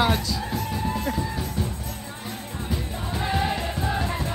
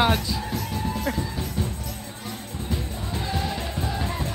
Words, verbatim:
आज